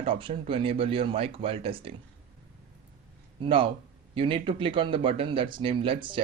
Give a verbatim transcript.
option to enable your mic while testing. Now you need to click on the button that's named Let's Check.